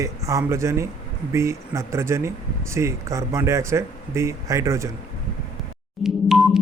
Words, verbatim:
ఏ ఆమ్లజని, B నత్రజని, C carbon dioxide, D hydrogen.